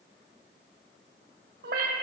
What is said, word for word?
(no speech)